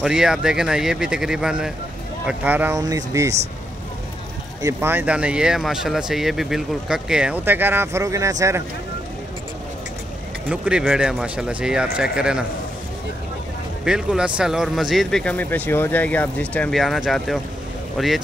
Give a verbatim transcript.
और ये आप देखें ना, ये भी तकरीबन अठारह उन्नीस बीस, ये पाँच दाने ये है माशाल्लाह से, ये भी बिल्कुल कक्के हैं। उतर कह रहा फरोगी ना सर, नुकरी भेड़े हैं माशाल्लाह से, ये आप चेक करें ना, बिल्कुल असल। और मज़ीद भी कमी पेशी हो जाएगी आप जिस टाइम भी आना चाहते हो। और ये